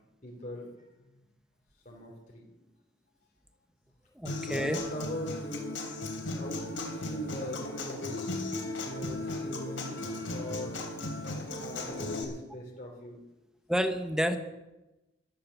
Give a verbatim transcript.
People, some of three. Okay. What about you? How do you feel the notice your feelings or uh, this is best of you? Well, that